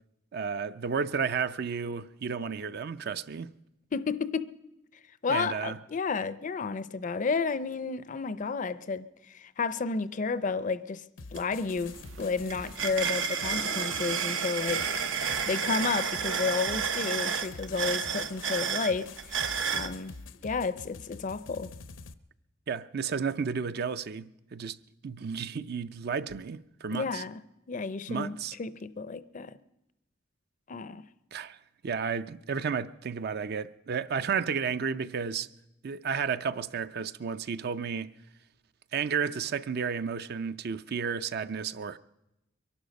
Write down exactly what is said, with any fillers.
Uh, the words that I have for you, you don't want to hear them, trust me. And Well, uh, uh, yeah, you're honest about it. I mean, oh my God, to have someone you care about like just lie to you and not care about the consequences until like they come up because they always do, and truth is always put in short light. Um, yeah, it's it's it's awful. yeah, this has nothing to do with jealousy. It just you lied to me for months, Yeah, yeah, you shouldn't months. treat people like that. Oh. Yeah, I every time I think about it, I get I try not to get angry because I had a couples therapist once. He told me anger is the secondary emotion to fear, sadness, or